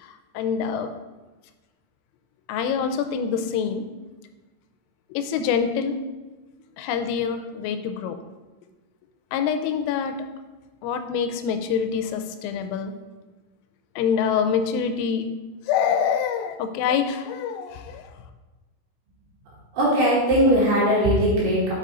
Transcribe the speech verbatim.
And uh, I also think the same. It's a gentle, healthier way to grow. And I think that what makes maturity sustainable and uh, maturity, okay, I Okay, I think we had a really great